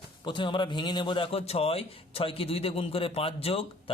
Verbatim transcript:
প্রথমে আমরা ভেঙে নেব। দেখো ছয়, ছয়কে দুই দিয়ে গুণ করে পাঁচ যোগ